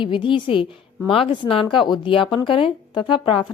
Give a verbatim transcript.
विधि से माघ स्नान का उद्यापन करें तथा प्रार्थना